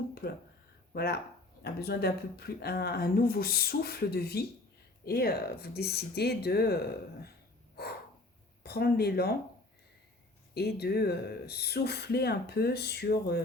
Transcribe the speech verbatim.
couple, voilà, a besoin d'un peu plus, un, un nouveau souffle de vie, et euh, vous décidez de euh, prendre l'élan et de euh, souffler un peu sur... Euh,